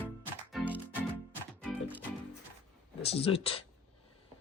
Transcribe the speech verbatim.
This is it.